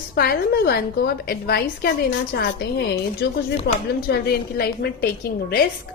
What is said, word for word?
spiral में one को अब एडवाइस क्या देना चाहते हैं, जो कुछ भी प्रॉब्लम चल रही है इनकी लाइफ में, टेकिंग रिस्क,